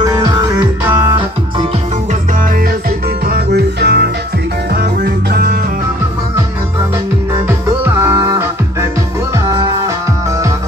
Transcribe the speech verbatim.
Sei que tu gosta, eu sei que tu aguenta. Sei que tu aguenta. Essa menina é bipolar, é bipolar.